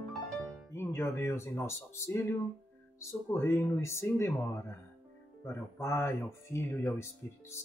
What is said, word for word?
Vinde, ó Deus, em nosso auxílio, socorrei-nos sem demora. Glória ao Pai, ao Filho e ao Espírito Santo.